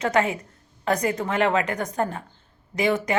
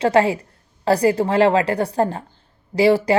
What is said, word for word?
आहेत असे तुम्हाला वाटत असताना देव त्या